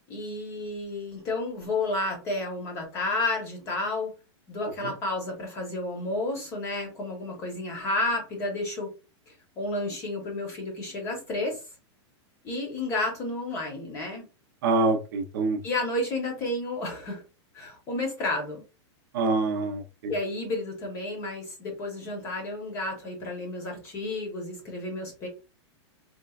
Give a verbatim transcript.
E então vou lá até uma da tarde e tal, dou aquela pausa para fazer o almoço, né? Como alguma coisinha rápida, deixo um lanchinho pro meu filho que chega às três e engato no online, né? Ah, ok. Então. E à noite eu ainda tenho o mestrado, Ah, que ok. é híbrido também, mas depois do jantar eu engato aí para ler meus artigos, escrever meus